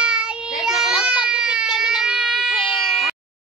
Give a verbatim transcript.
Nagpagupit kami ng hair.